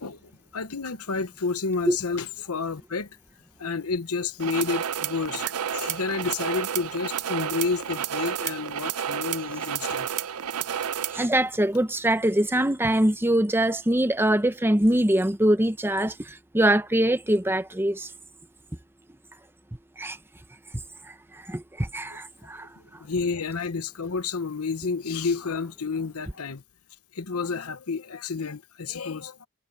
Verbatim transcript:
I think I tried forcing myself for a bit and it just made it worse. Then I decided to just embrace the break and watch more movies instead. And that's a good strategy. Sometimes you just need a different medium to recharge your creative batteries. Yeah, and I discovered some amazing indie films during that time. It was a happy accident, I suppose.